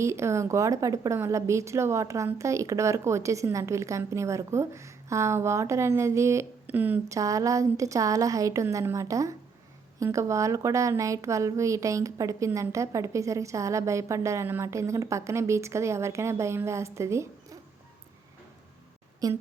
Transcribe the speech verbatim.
గోడ పడిపోవడం వల్ల బీచ్లో వాటర్ అంతా ఇక్కడ వరకు వచ్చేసిందంట వీళ్ళ కంపెనీ వరకు. ఆ వాటర్ అనేది చాలా అంటే చాలా హైట్ ఉందన్నమాట. ఇంకా వాళ్ళు కూడా నైట్ ట్వెల్వ్ ఈ టైంకి పడిపోయిందంట. పడిపోయేసరికి చాలా భయపడ్డారనమాట. ఎందుకంటే పక్కనే బీచ్ కదా, ఎవరికైనా భయం వేస్తుంది.